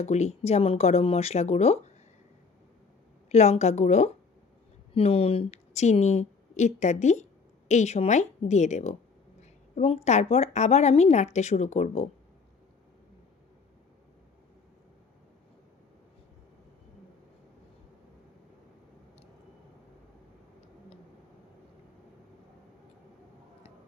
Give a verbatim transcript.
গুলি যেমন গরম মশলা গুঁড়ো, লঙ্কা গুঁড়ো, নুন, চিনি ইত্যাদি এই সময় দিয়ে দেব এবং তারপর আবার আমি নাড়তে শুরু করব।